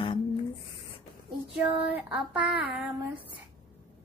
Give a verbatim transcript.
arms. Enjoy our arms.